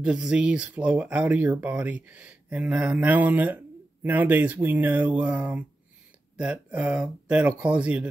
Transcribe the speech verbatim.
disease flow out of your body. And uh, now in the, nowadays we know um, that uh, that'll cause you to